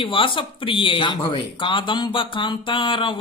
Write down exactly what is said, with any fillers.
వాసప్రియే కాదంబ Kantara